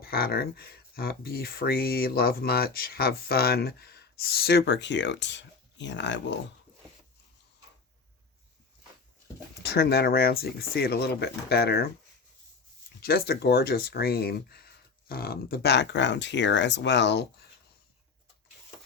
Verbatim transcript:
pattern. Uh, be free, love much, have fun, super cute. And I will turn that around so you can see it a little bit better. Just a gorgeous green. Um, the background here as well.